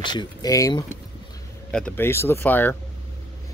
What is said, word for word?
to aim at the base of the fire